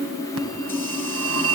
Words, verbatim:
(no speech)